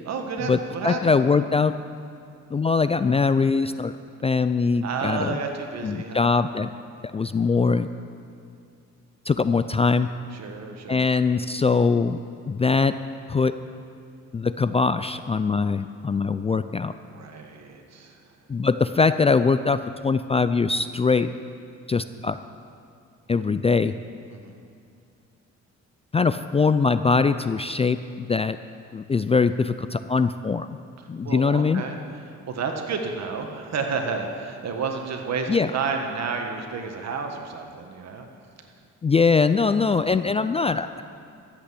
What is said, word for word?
But after I worked out, well, I got married, started a family, got a job that that was more took up more time, and so that put the kibosh on my on my workout. But the fact that I worked out for twenty-five years straight, just about every day kind of formed my body to a shape that is very difficult to unform. Do you know what I Well, mean? okay. Well, that's good to know. It wasn't just wasting Yeah. time and now you're as big as a house or something, you know? Yeah, no, no, and and I'm not.